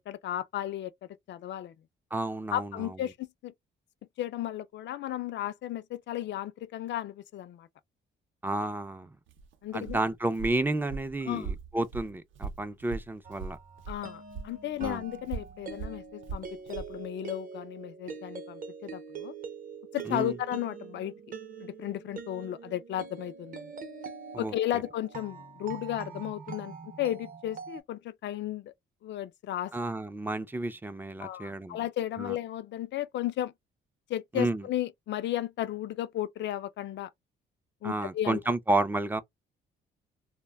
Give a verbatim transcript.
ఎక్కడికి ఆపాలి, ఎక్కడికి చదవాలని. ఆ అవునవునవును. పంక్చుయేషన్ స్కిప్ స్కిప్ చేయడం వల్ల కూడా మనం రాసే మెసేజ్ చాలా యాంత్రికంగా అనిపిస్తదనమాట. ఆ! అది అందుకని దాంట్లో మీనింగ్ అనేది ఆ! పోతుంది. ఆ పంక్చుయేషన్స్ వల్ల. ఆ! అంటే ఆ! నేను అందుకనే ఇప్పుడు ఏదైనా మెసేజ్ పంపించేటప్పుడు మెయిలో గానీ, మెసేజ్ గానీ పంపించేటప్పుడు ఒకసారి హ్మ్. చదువుతాననమాట బయటికి. Different different టోన్‌లో అదెట్లా అర్థమైతుందని. ఒకేళ ఓకే. అది కొంచెం రూడ్‌గా అర్థమవుతుందనుకుంటే ఎడిట్ చేసి కొంచెం కైండ్ వర్డ్స్ ఆ! రాసి మంచి విషయమే ఇలా ఆ! చేయడం. అలా చేయడం ఆ! వల్ల ఏమవుద్దంటే కొంచెం చెక్ హ్మ్. చేసుకొని మరీ అంత రూడ్‌గా పోర్ట్రే అవ్వకండా ఆ! ఉంటది కొంచెం అన్నట్టు. ఫార్మల్‌గా